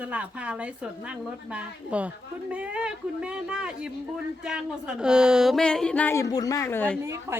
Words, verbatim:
สลาพาอะไรสดนั่งรถมาบอกคุณแม่คุณแม่น่าอิ่มบุญจังว่าสนเออแม่น่าอิ่มบุญมากเลยวันนี้ขอ